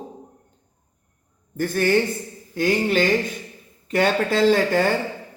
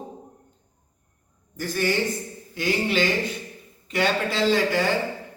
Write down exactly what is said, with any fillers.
This is English capital letter